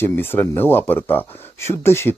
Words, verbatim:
चे मिश्रण न वापरता शुद्ध शेती